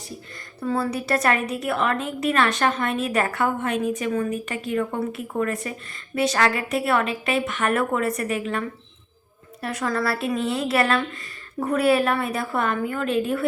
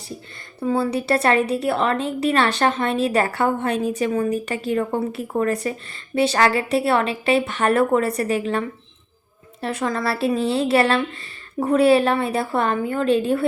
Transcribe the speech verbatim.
তো মন্দিরটা চারিদিকে অনেক দিন আসা হয়নি, দেখাও হয়নি যে মন্দিরটা কীরকম কি করেছে। বেশ আগের থেকে অনেকটাই ভালো করেছে দেখলাম। সোনামাকে নিয়েই গেলাম, ঘুরে এলাম। এই দেখো আমিও রেডি হয়ে